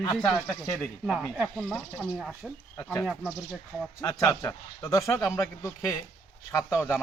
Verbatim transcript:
আচ্ছা একটা খেয়ে দেখি না এখন না আমি আসেন আমি আপনাদেরকে খাওয়াচ্ছি আচ্ছা আচ্ছা তো দর্শক আমরা কিন্তু খেয়ে স্বাদটাও জানা